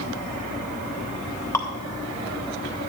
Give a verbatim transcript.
(no speech)